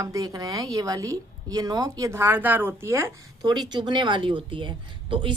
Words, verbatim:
आप देख रहे हैं ये वाली, ये नोक ये धारदार होती है, थोड़ी चुभने वाली होती है, तो इस